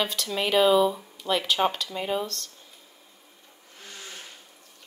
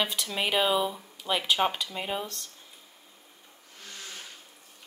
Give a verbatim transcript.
of tomato, like chopped tomatoes.